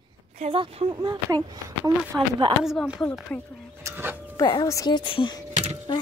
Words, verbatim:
Because I punked my prank on my father, but I was going to pull a prank on him. But I was scared to.